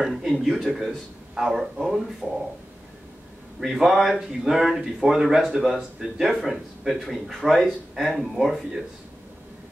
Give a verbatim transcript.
In Eutychus, our own fall. Revived, he learned before the rest of us the difference between Christ and Morpheus.